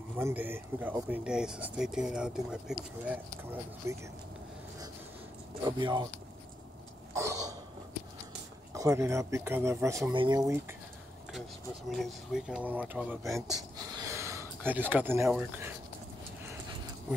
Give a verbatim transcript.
Monday, we got opening day, so stay tuned. I'll do my picks for that coming up this weekend. It'll be all cluttered up because of WrestleMania week. Because WrestleMania is this weekend, I want to watch all the events. I just got the network.